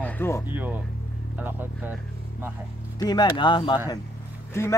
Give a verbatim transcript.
Tuh. Iyo. Ala khotar maheh. Timan ah maheh. Timan